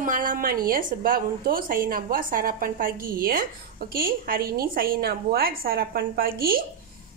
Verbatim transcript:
Malaman ni ya, sebab untuk saya nak buat sarapan pagi ya. Okey, hari ni saya nak buat sarapan pagi.